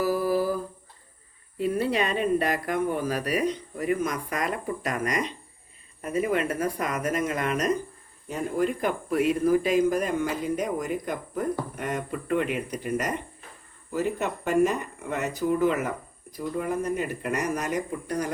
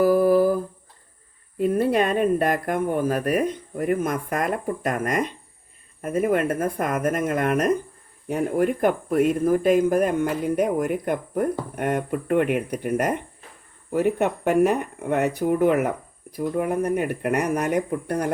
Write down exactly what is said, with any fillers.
ഇന്ന് ഞാൻ ഉണ്ടാക്കാൻ പോകുന്നത് ഒരു മസാല പുട്ടാണ്. അതിന് വേണ്ടുന്ന സാധനങ്ങളാണ് ഞാൻ ഒരു കപ്പ് ഇരുന്നൂറ്റമ്പത് എം എല്ലിൻ്റെ ഒരു കപ്പ് പുട്ടുപൊടി എടുത്തിട്ടുണ്ട്. ഒരു കപ്പ് തന്നെ ചൂടുവെള്ളം ചൂടുവെള്ളം തന്നെ എടുക്കണേ, എന്നാലേ പുട്ട് നല്ല